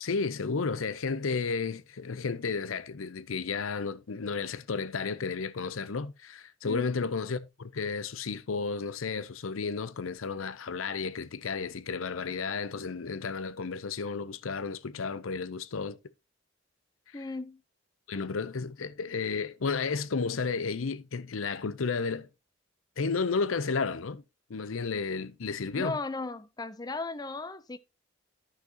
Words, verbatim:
Sí, seguro, o sea, gente, gente, o sea, que, de- de que ya no, no era el sector etario que debía conocerlo, Mm, seguramente lo conoció porque sus hijos, no sé, sus sobrinos comenzaron a hablar y a criticar y a decir que era barbaridad, entonces en- entraron a la conversación, lo buscaron, escucharon, por ahí les gustó. mm, Bueno, pero es, eh, eh, bueno, es como usar ahí eh, la cultura del... ahí no, no lo cancelaron, ¿no? Más bien le, le sirvió. no, no, cancelado no, sí,